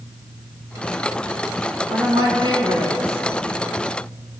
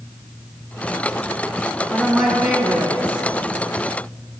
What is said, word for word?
One of my favorites.